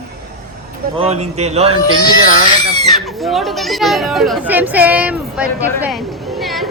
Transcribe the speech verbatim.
ಓ ನಿಂತೆ ಲೋ ನಿಂತೆ ಹೆಂಗಿದೆ ನಾನು ಸೇಮ್ ಸೇಮ್ ಬಟ್ ಡಿಫರೆಂಟ್